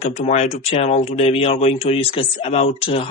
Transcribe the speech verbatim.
Welcome to my YouTube channel. Today we are going to discuss about uh,